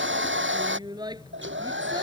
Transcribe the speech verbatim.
Do you like pizza?